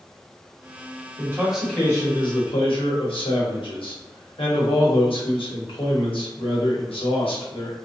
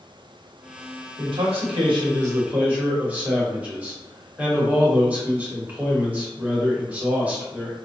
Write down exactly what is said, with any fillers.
Intoxication is the pleasure of savages, and of all those whose employments rather exhaust their